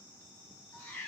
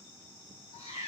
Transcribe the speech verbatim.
(no speech)